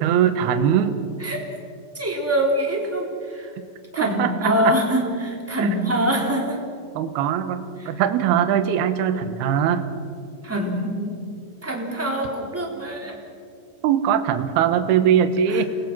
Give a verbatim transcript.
Tư Thạnh. Chị vừa nghĩ không? Thảnh thờ. Thảnh thờ. Không có, có, có thẫn thờ thôi chị, ai chơi thẫn thờ. Thảnh Thảnh thờ cũng được mà. Không có thẫn thờ là từ gì hả chị?